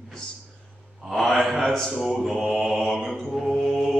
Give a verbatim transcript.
I had so long ago